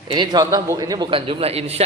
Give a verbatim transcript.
Ini contoh, ini bukan jumlah insya.